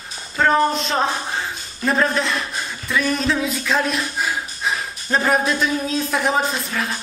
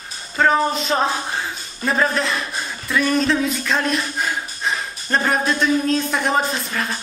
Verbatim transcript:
Proszę, naprawdę, treningi do musicali, naprawdę to nie jest taka łatwa sprawa.